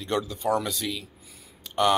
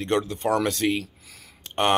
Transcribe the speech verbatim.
to go to the pharmacy.